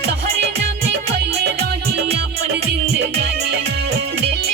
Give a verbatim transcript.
तोहरे नामे कोइले रही अपन जिंदगानी दिल